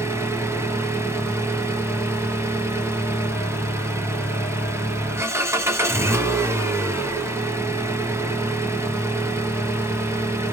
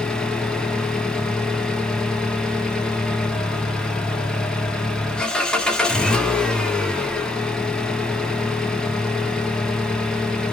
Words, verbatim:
(no speech)